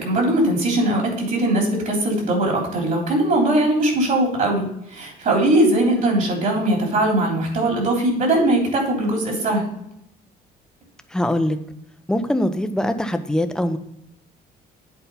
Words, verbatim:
لكن برضه ما تنسيش إن أوقات كتير الناس بتكسل تدوّر أكتر لو كان الموضوع يعني مش مشوّق أوي، فقولي لي إزاي نقدر نشجعهم يتفاعلوا مع المحتوى الإضافي بدل ما يكتفوا بالجزء السهل؟ هاقول لِك، ممكن نضيف بقى تحديات أو